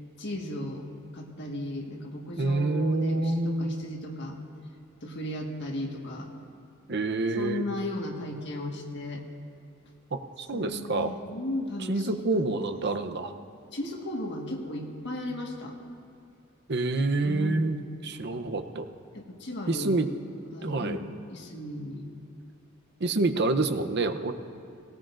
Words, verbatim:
チーズを買ったり、なんか牧場で牛とか羊とかと触れ合ったりとか、えそんなような体験をして、あ、そうですか。うん、チーズ工楽しい。房なんてあるんだ。チーズ工房が結構いっぱいありました。えうえん。知らなかった。やっぱ千葉いすみ、の、はい、はい。いすみに。いすみってあれですもんね。お